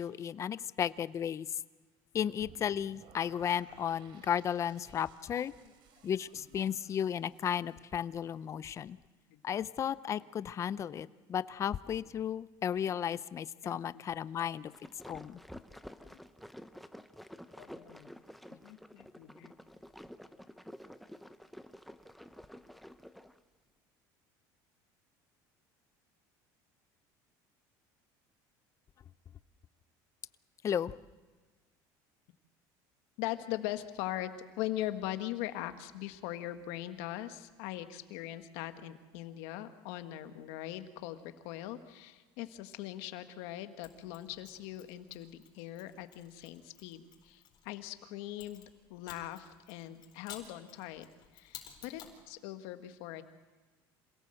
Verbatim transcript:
in unexpected ways. In Italy, I went on Gardaland's Rapture, which spins you in a kind of pendulum motion. I thought I could handle it, but halfway through, I realized my stomach had a mind of its own. Hello. That's the best part. When your body reacts before your brain does. I experienced that in India on a ride called Recoil. It's a slingshot ride that launches you into the air at insane speed. I screamed, laughed, and held on tight, but it was over before I